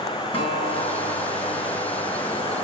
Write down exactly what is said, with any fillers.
(no speech)